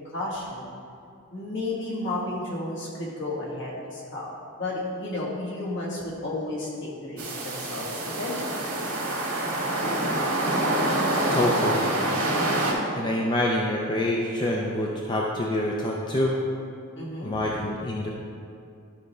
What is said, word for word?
Caution. Maybe mopping drones could go ahead, Scott. But you know, humans would always take the responsibility. Totally. And I imagine recreation would have to be rethought too. Mm-hmm. Imagine in the